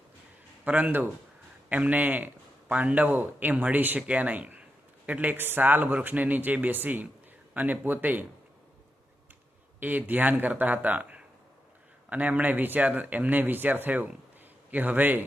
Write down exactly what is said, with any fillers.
પરંતુ એમને પાંડવો એ મળી શક્યા નહીં. એટલે એક સાલ વૃક્ષને નીચે બેસી અને પોતે એ ધ્યાન કરતા હતા. અને એમણે વિચાર એમને વિચાર થયો કે હવે